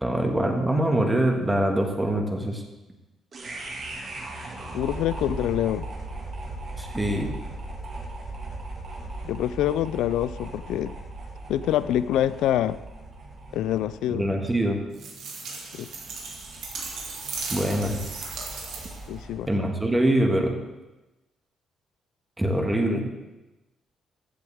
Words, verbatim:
No, igual, vamos a morir de las dos formas, entonces. ¿Tú prefieres contra el león? Sí. Yo prefiero contra el oso porque viste la película esta, El Renacido. Renacido. Sí, Bueno, buenísima. el man sobrevive, pero quedó horrible.